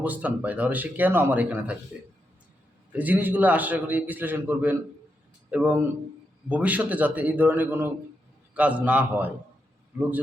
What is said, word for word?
অবস্থান পায়, তাহলে সে কেন আমার এখানে থাকবে? এই জিনিসগুলো আশা করি বিশ্লেষণ করবেন এবং ভবিষ্যতে যাতে এই ধরনের কোনো কাজ না হয়, লোক